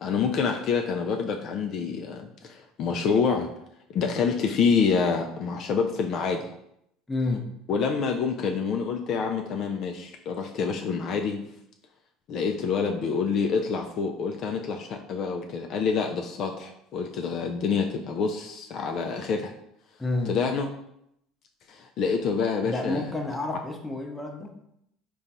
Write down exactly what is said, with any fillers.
انا ممكن احكي لك، انا برضك عندي آه، مشروع دخلت فيه آه، مع شباب في المعادي. امم ولما جم كلموني قلت يا عم تمام ماشي، رحت يا باشا المعادي. لقيت الولد بيقول لي اطلع فوق، قلت هنطلع شقة بقى وكده، قال لي لا ده السطح، قلت ده الدنيا تبقى بص على اخرها. امم طلعنا لقيته بقى يا لا، ممكن باشا. اعرف اسمه ايه الولد ده؟